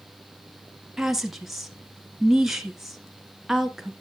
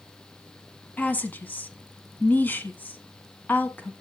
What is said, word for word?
passages, niches, alcoves,